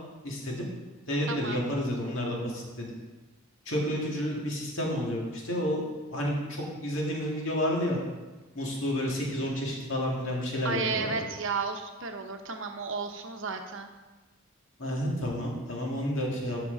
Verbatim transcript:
istedim. Hı Denedim, hadi hı. yaparız dedi. Onlar da basit dedim. Çöp ötücülük bir sistem oluyor. İşte o hani çok izlediğimiz video vardı ya. Musluğu böyle sekiz on çeşit falan filan bir şeyler Ay yapıyorlardı. evet ya, o süper olur. Tamam, o olsun zaten. Ha, tamam tamam onu da şey yap.